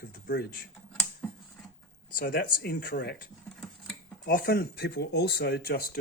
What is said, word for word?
of the bridge. So that's incorrect. Often people also just do